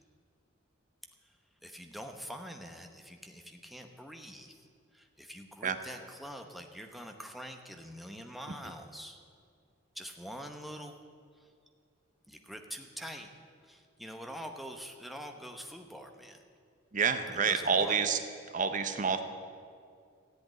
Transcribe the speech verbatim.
If you don't find that, if you can, if you can't breathe, if you grip yeah. that club like you're gonna crank it a million miles, just one little, you grip too tight, you know, it all goes, it all goes foobar, man. Yeah, It right. doesn't All work. these all these small